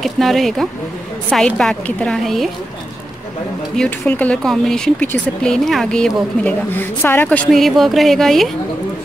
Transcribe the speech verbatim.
कितना रहेगा, side bag की तरह है ये, ब्यूटीफुल कलर कॉम्बिनेशन, पीछे से प्लेन है, आगे ये वर्क मिलेगा, सारा कश्मीरी वर्क रहेगा ये।